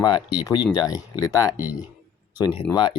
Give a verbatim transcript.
ว่าอีผู้ยิ่งใหญ่หรือต้าอีส่วนเห็นว่า